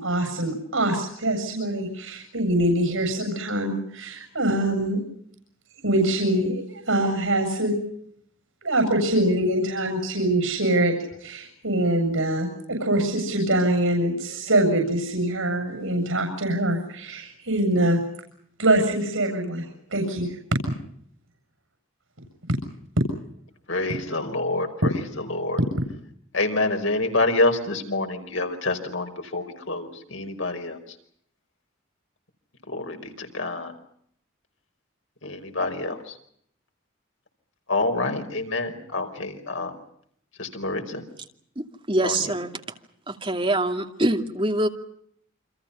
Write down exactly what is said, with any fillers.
awesome, awesome testimony that you need to hear sometime. Um, when she uh, has the opportunity and time to share it. And uh, of course, Sister Diane, it's so good to see her and talk to her. And uh, blessings to everyone. Thank you. Praise the Lord. Praise the Lord. Amen. Is there anybody else this morning? You have a testimony before we close? Anybody else? Glory be to God. Anybody else? All right. Amen. Okay. Uh, Sister Maritza. Yes, sir. Okay. Um, we will